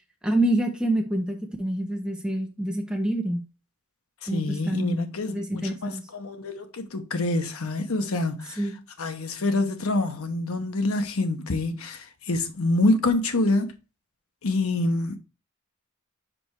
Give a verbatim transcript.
Amiga que me cuenta que tiene jefes de ese, de ese calibre, como pues Sí, y mira tan que es mucho más desinteresados. común de lo que tú crees, ¿sabes? O sea, Sí, hay esferas de trabajo en donde la gente es muy conchuda y,